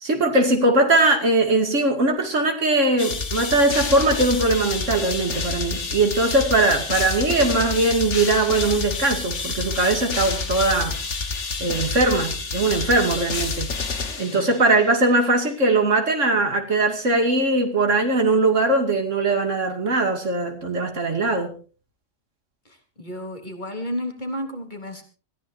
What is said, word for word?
Sí, porque el psicópata eh, en sí, una persona que mata de esa forma tiene un problema mental realmente para mí. Y entonces para, para mí es más bien dirá, bueno, un descanso, porque su cabeza está toda eh, enferma, es un enfermo realmente. Entonces para él va a ser más fácil que lo maten a, a quedarse ahí por años en un lugar donde no le van a dar nada, o sea, donde va a estar aislado. Yo igual en el tema como que me, as-